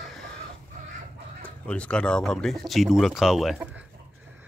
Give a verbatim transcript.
और इसका नाम हमने चीनू रखा हुआ है।